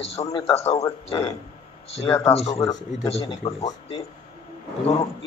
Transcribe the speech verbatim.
সুন্নি তাসাউফের চেয়ে শিয়া তাসাউফের বেশি নিকটবর্তী।